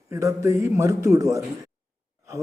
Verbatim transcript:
இடத்தை மறுத்து விடுவார்கள்.